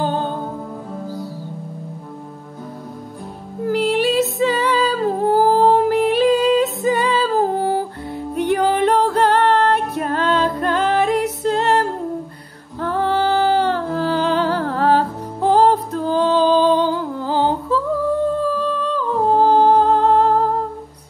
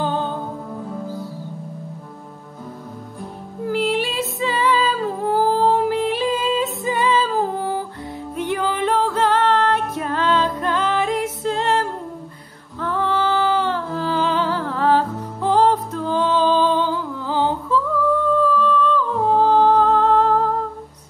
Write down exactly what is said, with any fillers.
Μίλησέ μου, μίλησέ μου, δυο λογάκια χάρισέ μου. Αχ, ο φτωχός.